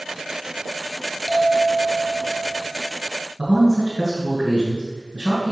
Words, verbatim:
Upon such festival occasions, the shopkeeper